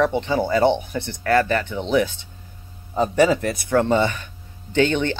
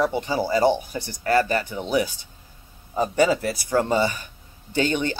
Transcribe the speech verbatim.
carpal tunnel at all. Let's just add that to the list of benefits from uh, daily